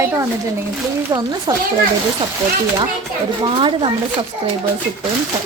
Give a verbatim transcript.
ആയിട്ട് വന്നിട്ടുണ്ടെങ്കിൽ പ്ലീസ് ഒന്ന് സബ്സ്ക്രൈബ് ചെയ്ത് സപ്പോർട്ട് ചെയ്യുക. ഒരുപാട് നമ്മുടെ സബ്സ്ക്രൈബേഴ്സ് ഇപ്പോഴും